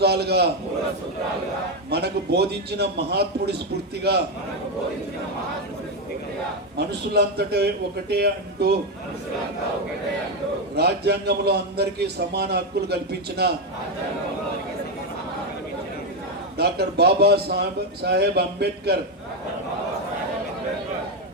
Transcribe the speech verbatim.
మనకు బోధించిన మహాత్ముడి స్ఫూర్తిగా మనుషులంతటే ఒకటే అంటూ రాజ్యాంగంలో అందరికీ సమాన హక్కులు కల్పించిన డాక్టర్ బాబా సాహెబ్ అంబేద్కర్